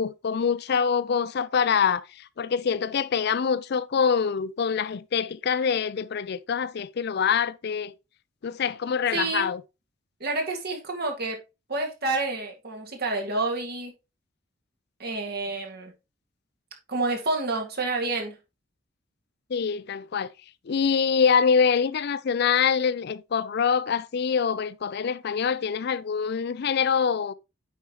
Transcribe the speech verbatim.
busco mucha cosa para, porque siento que pega mucho con, con las estéticas de, de proyectos así estilo arte, no sé, es como Sí, relajado. la verdad que sí, es como que puede estar eh, como música de lobby, eh, como de fondo, suena bien. Sí, tal cual. Y a nivel internacional, el, el pop rock así o el pop en español, ¿tienes algún género